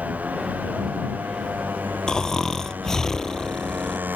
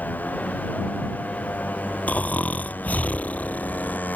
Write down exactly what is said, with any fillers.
(no speech)